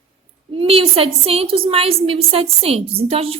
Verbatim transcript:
mil e setecentos mais mil e setecentos. Então, a gente